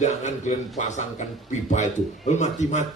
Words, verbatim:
Jangan kalian pasangkan pipa itu, mati-mati.